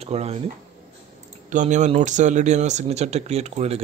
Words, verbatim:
করা হয়নি। তো আমি আমার নোটসে অলরেডি আমার সিগনেচারটা ক্রিয়েট করে রেখেছি।